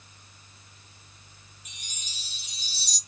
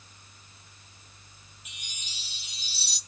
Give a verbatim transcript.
(no speech)